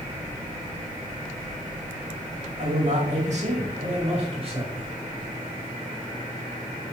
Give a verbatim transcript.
I will not make a scene. There must be something.